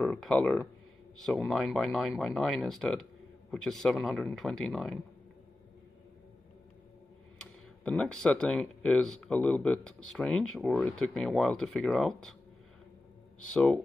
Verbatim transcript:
color, so nine by nine by nine instead, which is seven hundred twenty-nine. The next setting is a little bit strange, or it took me a while to figure out. So